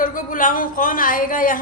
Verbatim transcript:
को बुलाऊं, कौन आएगा यहाँ?